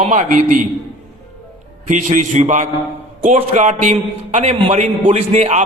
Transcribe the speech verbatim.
આવી હતી. ફિશરીઝ વિભાગ, કોસ્ટગાર્ડ ટીમ અને મરીન પોલીસને આ